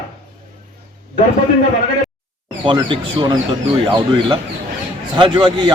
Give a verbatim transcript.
Politics ಅನ್ನೋಂಥದ್ದು ಯಾವುದೂ ಇಲ್ಲ. ಸಹಜವಾಗಿ